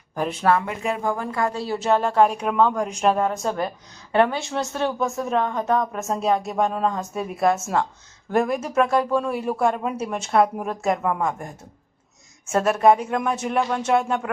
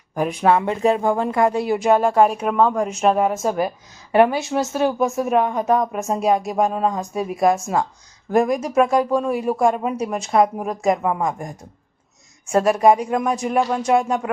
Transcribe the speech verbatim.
ભરૂચના આંબેડકર ભવન ખાતે યોજાયેલા કાર્યક્રમમાં ભરૂચના ધારાસભ્ય રમેશ મિસ્ત્રી ઉપસ્થિત રહ્યા હતા. આ પ્રસંગે આગેવાનોના હસ્તે વિકાસના વિવિધ પ્રકલ્પોનું ઈ લોકાર્પણ તેમજ ખાતમુહૂર્ત કરવામાં આવ્યું હતું. સદર કાર્યક્રમમાં જિલ્લા પંચાયતના